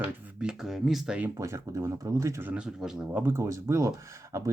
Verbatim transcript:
в бік міста, і їм похер, куди воно прилетить, вже не суть важливо. Аби когось вбило, аби